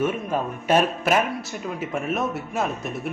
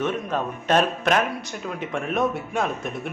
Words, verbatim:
దూరంగా ఉంటారు. ప్రారంభించినటువంటి పనుల్లో విఘ్నాలు తొలగు